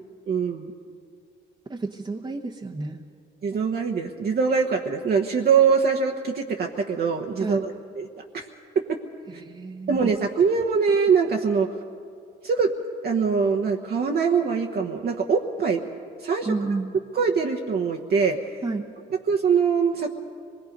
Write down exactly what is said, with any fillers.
うん。やっぱ自動がいいですよね。自動がいいです。自動が良かったです。うん、手動を最初ケチって買ったけど、自動がいはい。いでした。へでもね、え。搾乳もね、なんかその、すぐ、あの、な買わない方がいいかも。なんかおっぱい、最初からうんうん。すっごい出る人もいて、はい。全くその、さ